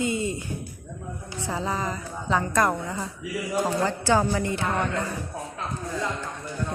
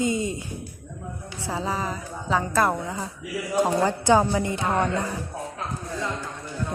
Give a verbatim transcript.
ที่ศาลาหลังเก่านะคะของวัดจอมมณีธรนะคะ